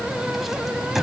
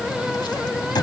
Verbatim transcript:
(no speech)